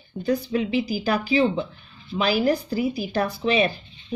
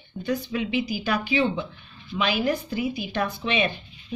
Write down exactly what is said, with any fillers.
this will be theta cube minus three theta square